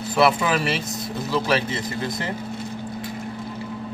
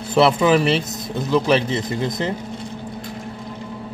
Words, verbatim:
So after I mix, it look like this, you can see.